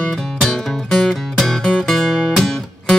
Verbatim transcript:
(no speech)